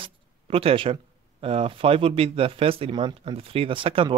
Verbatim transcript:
rotation. Uh, five will be the first element and three the second one.